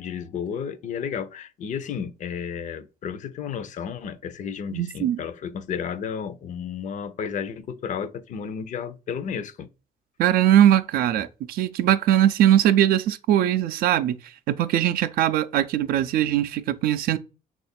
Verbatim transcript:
de Lisboa e é legal. E assim, é, para você ter uma noção, né, essa região de Sintra, Sim. ela foi considerada uma paisagem cultural e patrimônio mundial pela Unesco. Caramba, cara, que, que bacana assim, eu não sabia dessas coisas, sabe? É porque a gente acaba, aqui do Brasil, a gente fica conhecendo